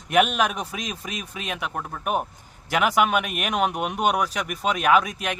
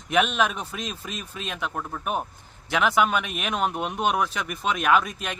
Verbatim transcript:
ಎಲ್ಲರಿಗೂ free free free ಅಂತ ಕೊಟ್ಬಿಟ್ಟು ಜನಸಾಮಾನ್ಯ ಏನು ಒಂದು ಒಂದೂವರೆ ವರ್ಷ ಬಿಫೋರ್ ಯಾವ ರೀತಿಯಾಗಿ